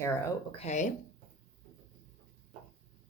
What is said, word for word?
Tarot, okay?